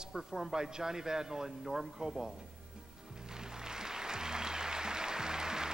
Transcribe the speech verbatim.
performed by Johnny Vadnal and Norm Cobalt.